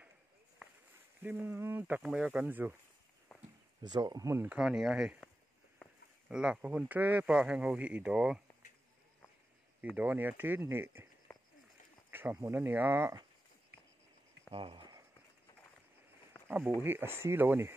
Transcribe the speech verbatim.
lim tak mai kan zu zo mun kha ni a he la ko hun tre pa heng ho hi ido ido ni a tin ni tham mun ani a a abu hi asi lo ni